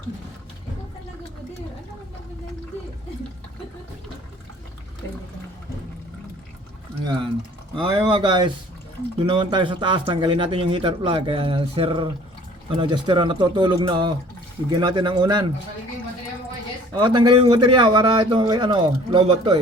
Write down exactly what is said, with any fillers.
Ikaw talaga mo din. Alam mo naman na hindi. Pwede ka na. Ayan. Okay mga guys. Doon naman tayo sa taas. Tanggalin natin yung heater plug. Kaya Sir ano, Jester natutulog na oh. Bigyan natin ng unan. Oo, tanggalin yung baterya para ito ano, lobot to eh.